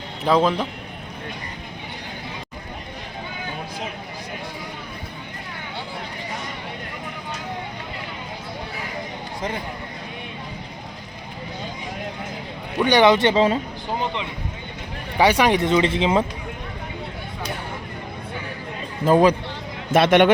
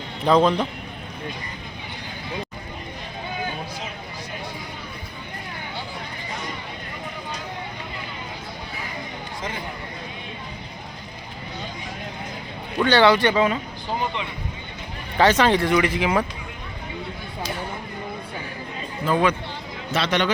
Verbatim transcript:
गाव कोणतं? कुठल्या गावचे आहे पाहुणं? सोमतवाडी. काय सांगितली जोडीची किंमत? नव्वद. दाताला